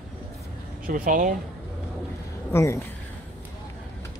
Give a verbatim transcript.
Should we follow him? Okay.